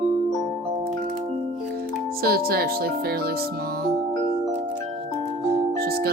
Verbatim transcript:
So it's actually fairly small. Just got